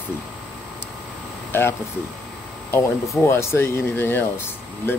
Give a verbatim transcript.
Apathy. Oh, and before I say anything else, let